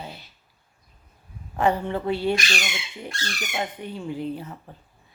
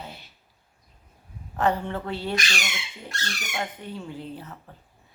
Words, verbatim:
है। और हम लोग को ये दोनों बच्चे इनके पास से ही मिले यहाँ पर।